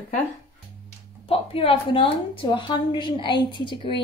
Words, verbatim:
Pop your oven on to one hundred eighty degrees